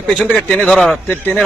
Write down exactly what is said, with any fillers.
পেছন থেকে টেনে ধরা টেনে